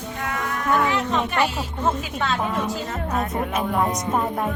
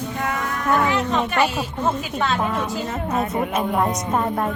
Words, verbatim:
ถ้ายังไงก็ขอบคุณที่ติดตามในฟู้ดแอนด์ไลฟ์สไตล์บาย